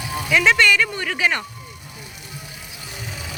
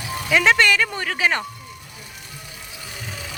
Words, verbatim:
എന്താ പേര്? മുരുകനോ?